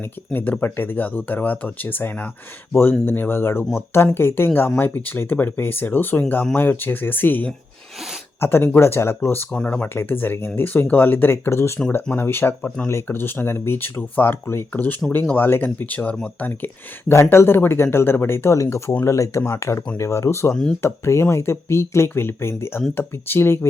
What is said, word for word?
నిద్ర పట్టేది కాదు. తర్వాత వచ్చేసి ఆయన భోజనం తినేవాడు. మొత్తానికి అయితే ఇంకా అమ్మాయి పిచ్చిలో అయితే పడిపోయేసాడు. సో ఇంకా అమ్మాయి వచ్చేసేసి అతనికి కూడా చాలా క్లోజ్గా ఉండడం అట్లయితే జరిగింది. సో ఇంకా వాళ్ళిద్దరు ఎక్కడ చూసినా కూడా మన విశాఖపట్నంలో ఎక్కడ చూసినా కానీ బీచ్లు, పార్కులు ఎక్కడ చూసినా కూడా ఇంకా వాళ్ళే కనిపించేవారు. మొత్తానికి గంటల తరబడి గంటల తరబడి అయితే వాళ్ళు ఇంకా ఫోన్లలో అయితే మాట్లాడుకునేవారు. సో అంత ప్రేమ అయితే పీక్ లేకి వెళ్ళిపోయింది, అంత పిచ్చి లేకి